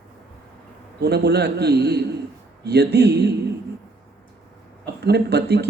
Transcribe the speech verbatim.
उन्होंने बोला कि यदि अपने पति की